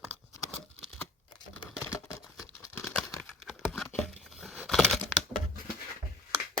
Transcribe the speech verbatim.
(no speech)